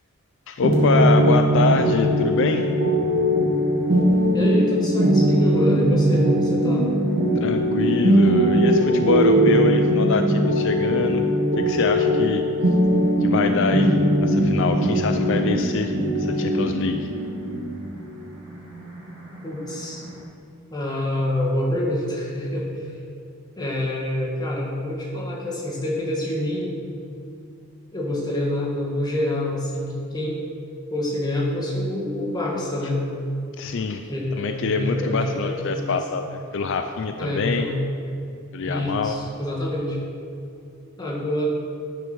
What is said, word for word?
Opa, boa tarde, tudo bem? E aí, tudo certinho, mano? E você, como que você tá? Tranquilo. E esse futebol europeu aí, os rotativos chegando. O que que você acha que, que vai dar aí nessa final? Quem você acha que vai vencer essa Champions League? Putz, ah, boa pergunta. É, cara, vou te falar que, assim, se dependesse de mim, eu gostaria, na- no, no geral, assim, que quem fosse ganhar fosse o, o Barça, né? Sim, Que, também queria muito que o é, Barcelona tivesse passado, né? Pelo Rafinha é, também, então, pelo isso, Yamal. exatamente. Agora,